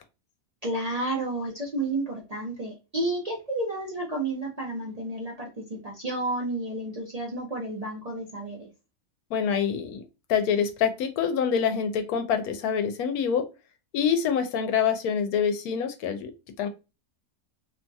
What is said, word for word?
Claro, eso es muy importante. ¿Y qué actividades recomienda para mantener la participación y el entusiasmo por el banco de saberes? Bueno, hay talleres prácticos donde la gente comparte saberes en vivo y se muestran grabaciones de vecinos que, ayu- que tam-